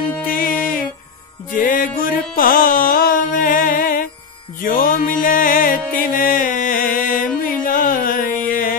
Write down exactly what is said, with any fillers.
जे गुर पावे जो मिले तिवे